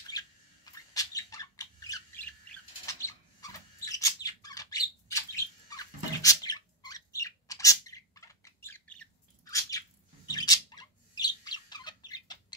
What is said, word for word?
(no speech)